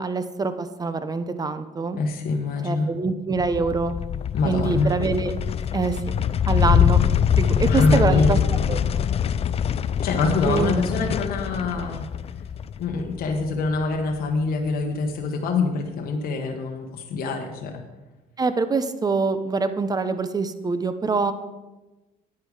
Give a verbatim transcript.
All'estero costano veramente Eh tanto, sì, ceh immagino. ventimila euro. Quindi per Madonna. avere eh sì, all'anno. Figu e questa Mamma però ti mia. costa ceh, ma scusa, ma una Ehm persona che non ha mhmm, ceh nel senso che non ha magari una famiglia che lo aiuta in 'ste cose qua, quindi praticamente non può studiare, cioè Eh, per questo vorrei puntare alle borse di studio, però